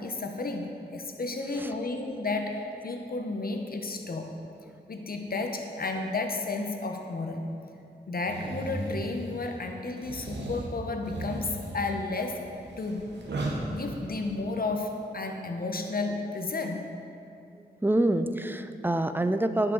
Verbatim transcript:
is suffering, especially knowing that you could make it stop with a touch and that sense of moral. That would drain you until the superpower becomes a less to give the more of an emotional prison. Hmm. Uh, another power